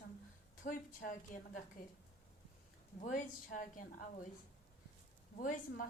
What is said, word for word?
थोप छा किन गखर वज छा किन आवज वज